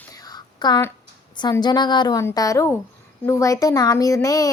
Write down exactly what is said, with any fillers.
కా సంజన గారు అంటారు, నువ్వైతే నా మీదనే